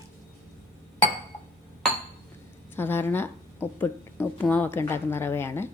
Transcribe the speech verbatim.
സാധാരണ ഉപ്പ് ഉപ്പുമാവൊക്കെ ഉണ്ടാക്കുന്ന റവയാണ്.